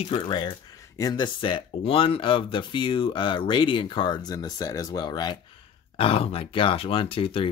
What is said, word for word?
secret rare in the set. One of the few uh, Radiant cards in the set as well, right? Oh my gosh. One, two, three,